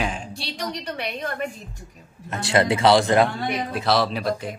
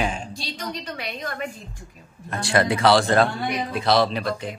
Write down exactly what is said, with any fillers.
जीतूंगी तो मैं ही और मैं जीत चुकी हूँ। अच्छा दिखाओ जरा, दिखाओ अपने पत्ते।